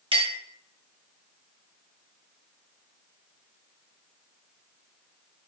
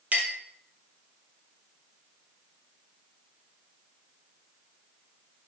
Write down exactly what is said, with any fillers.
(no speech)